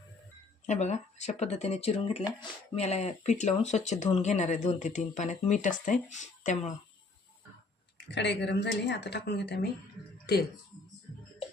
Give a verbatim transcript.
हे बघा अशा पद्धतीने चिरून घेतल्या. मी याला पीठ लावून स्वच्छ धुवून घेणार आहे. दोन ते तीन पाण्यात मीठ असतंय त्यामुळं. कढई गरम झाली. आता टाकून घेते मी तेल.